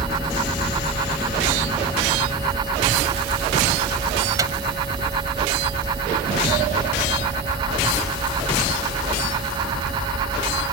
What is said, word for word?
(no speech)